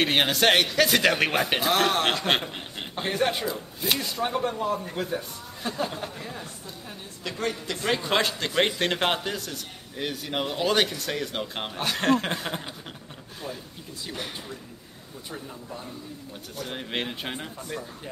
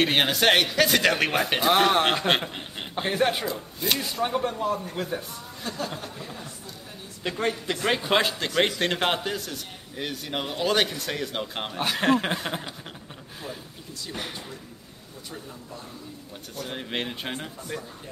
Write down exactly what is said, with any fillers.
the N S A, it's a deadly weapon. Ah. Okay, is that true? Did you strangle bin Laden with this? Yes, the great, the great question, the great thing about this is, is you know, all they can say is no comment. Well, you can see what's written, what's written on the bottom. What's it say? Made in China?